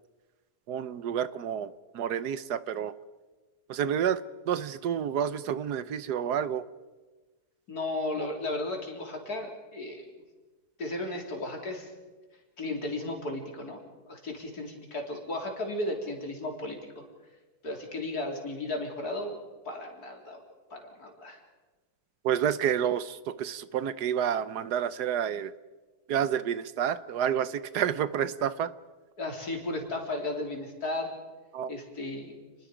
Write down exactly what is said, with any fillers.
un lugar como morenista, pero pues en realidad no sé si tú has visto algún beneficio o algo. No, la, la verdad aquí en Oaxaca, eh, de ser honesto, Oaxaca es clientelismo político, ¿no? Aquí existen sindicatos. Oaxaca vive del clientelismo político, pero así que digas, mi vida ha mejorado, para nada, para nada. Pues ves que los, lo que se supone que iba a mandar a hacer era el gas del bienestar, o algo así, que también fue por estafa. Ah, sí, por estafa, el gas del bienestar, oh. este...